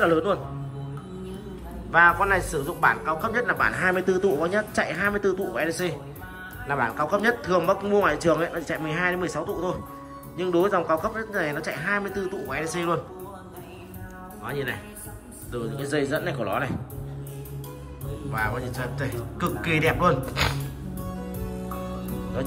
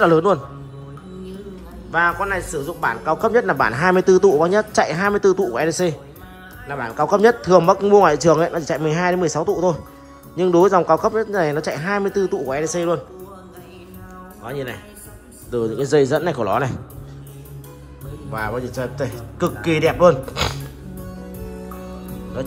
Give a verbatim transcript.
là lớn luôn. Và con này sử dụng bản cao cấp nhất là bản hai mươi tư tụ bác nhé, chạy hai mươi tư tụ của e đê xê là bản cao cấp nhất. Thường bác mua ngoài thị trường ấy nó chỉ chạy mười hai đến mười sáu tụ thôi, nhưng đối với dòng cao cấp nhất này nó chạy hai mươi tư tụ của e đê xê luôn. Đó, như này, từ những cái dây dẫn này của nó này, và có gì cực kỳ đẹp luôn. Nói